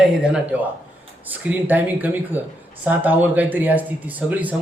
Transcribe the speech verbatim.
हे ध्यानात ठेवा. स्क्रीन टायमिंग कमी कर. सात आवर काहीतरी असती ती सगळी